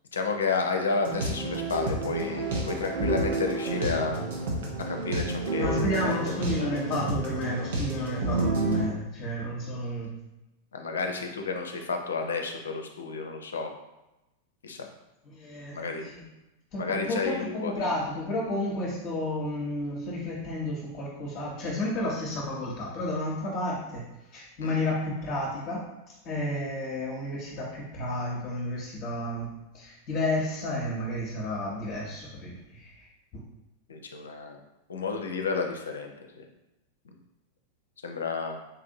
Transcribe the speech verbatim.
Diciamo che hai già la testa sulle spalle, puoi, puoi tranquillamente riuscire a, a capire ciò che... Lo studio, lo studio non è fatto per me, lo studio non è fatto per me, cioè non sono... Eh, magari sei tu che non sei fatto adesso per lo studio, non lo so, chissà, eh, magari, magari c'hai un po' pratico, però comunque sto, mh, sto riflettendo su qualcosa, cioè sempre la stessa facoltà, però da un'altra parte, in maniera più pratica, eh, università più pratica, università diversa e magari sarà diverso, capito? c'è una- un modo di vivere differente, sì. Mm. Sembra